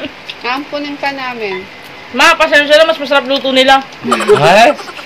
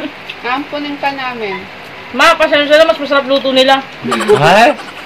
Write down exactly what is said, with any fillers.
Kampunin ka namin. Ma, pasensya na, mas masarap luto nila. Ha?